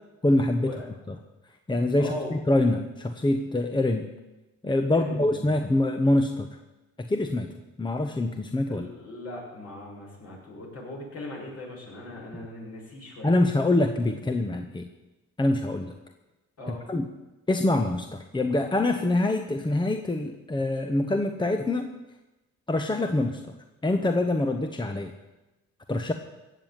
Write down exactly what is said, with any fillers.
كل ما حبيتها اكتر. يعني زي شخصيه اه. راينا، شخصيه ايرين. آه، برضه لو سمعت م- مونستر، اكيد سمعته، ما اعرفش يمكن سمعته ولا لأ. لا، ما ما سمعته. طب هو بيتكلم عن ايه طيب؟ عشان انا انا ناسيه انا شويه. مش هقول لك بيتكلم عن ايه، انا مش هقول لك. اه. تمام. اسمع مونستر، يبقى انا في نهايه في نهايه ال- آه، المكالمه بتاعتنا ارشح لك مونستر. انت بقى ما ردتش عليا، هترشح